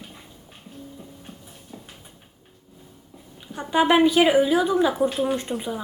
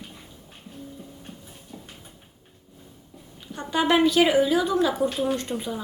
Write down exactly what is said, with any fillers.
Hatta ben bir kere ölüyordum da kurtulmuştum sonra.